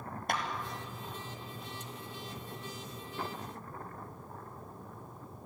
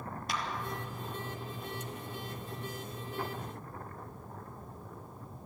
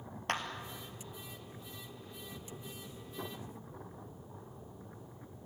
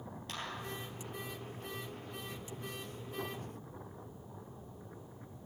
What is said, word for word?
(no speech)